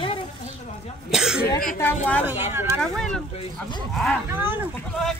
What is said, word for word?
Mira que está guado. Está bueno.